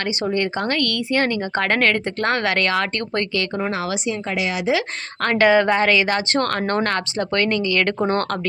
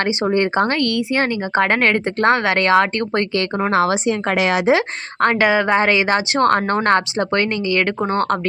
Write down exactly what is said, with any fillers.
மாதிரி சொல்லியிருக்காங்க. ஈஸியாக நீங்கள் கடன் எடுத்துக்கலாம், வேறு யார்ட்டையும் போய் கேட்கணுன்னு அவசியம் கிடையாது. அண்டு வேறு ஏதாச்சும் அன்னோன் ஆப்ஸில் போய் நீங்கள் எடுக்கணும் அப்படி